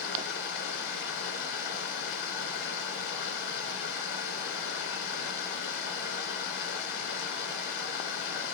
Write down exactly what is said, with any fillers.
(no speech)